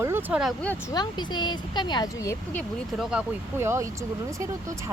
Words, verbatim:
얼로철하고요. 주황빛의 색감이 아주 예쁘게 물이 들어가고 있고요. 이쪽으로는 새로 또 자